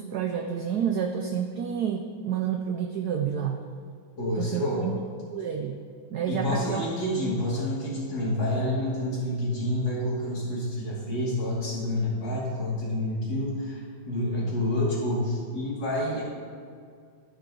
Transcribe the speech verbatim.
projetozinhos, eu tô sempre mandando pro GitHub lá. Pô, Tô isso é sempre bom. alimentando ele, né? E Já para posta no criar. LinkedIn, posta no LinkedIn também. Vai alimentando seu LinkedIn, vai colocando os cursos que você já fez, coloca que você domina Python, coloca que você domina aquilo, do- aquilo outro, tipo, e vai